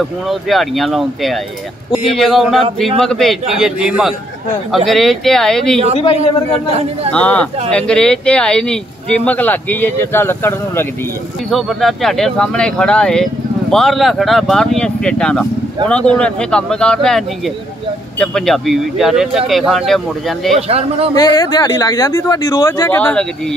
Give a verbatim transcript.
ਹੁਣ ਉਹ ਦਿਹਾੜੀਆਂ ਲਾਉਣ ਤੇ ਆਏ ਆ ਉਹਦੀ ਜਗ੍ਹਾ ਉਹਨਾਂ ਦੀਮਕ ਭੇਜਤੀ ਹੈ ਦੀਮਕ ਅੰਗਰੇਜ਼ ਤੇ ਆਏ ਨਹੀਂ ਹਾਂ ਅੰਗਰੇਜ਼ ਤੇ ਆਏ ਨਹੀਂ ਦੀਮਕ ਲੱਗ ਗਈ ਹੈ ਜਿੱਦਾਂ ਲੱਕੜ ਨੂੰ ਲੱਗਦੀ ਹੈ ਸੌ ਬੰਦਾ ਤੁਹਾਡੇ ਸਾਹਮਣੇ ਖੜਾ ਹੈ ਬਾਹਰਲਾ ਖੜਾ ਬਾਹਰਲੀਆਂ ਸਟੇਟਾਂ ਦਾ ਉਹਨਾਂ ਕੋਲ ਇੱਥੇ ਕੰਮ ਕਾਰ ਹੈ ਨਹੀਂ ਗੇ ਤੇ ਪੰਜਾਬੀ ਵਿਚਾਰੇ ਧੱਕੇ ਖਾਣ ਦੇ ਮੁੜ ਜਾਂਦੇ ਇਹ ਦਿਹਾੜੀ ਲੱਗ ਜਾਂਦੀ ਤੁਹਾਡੀ ਰੋਜ਼ ਜਾਂ ਕਿੱਦਾਂ ਲੱਗਦੀ